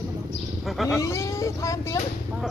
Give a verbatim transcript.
Ý, thôi em Tiến.